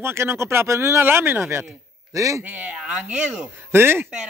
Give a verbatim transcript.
Juan que no compraba, pero ni una lámina, fíjate. ¿Sí? De Añedo. ¿Sí? Pero